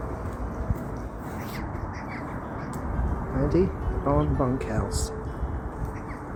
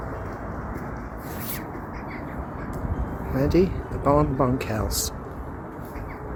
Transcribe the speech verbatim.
Handy, the barn bunkhouse.